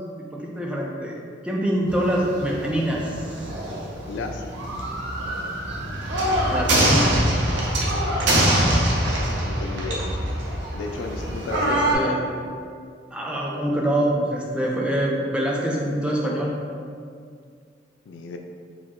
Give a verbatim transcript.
un poquito diferente. ¿Quién pintó las meninas? Las. Las. De hecho, necesitas. Este... Ah, ¿cómo que no? Este fue Velázquez, pintor español. Ni idea.